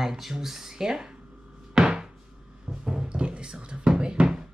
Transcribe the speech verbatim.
juice here. Get this out of the way.